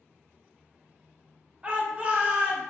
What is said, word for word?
Antoine!